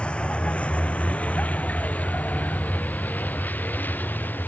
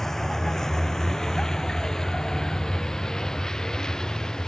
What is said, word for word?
(no speech)